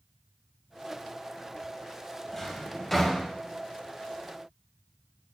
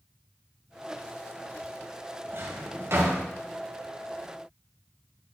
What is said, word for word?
(no speech)